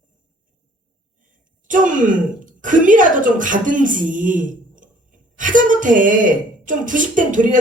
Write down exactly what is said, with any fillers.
좀 금이라도 좀 가든지 하다못해 좀 부식된 돌이라도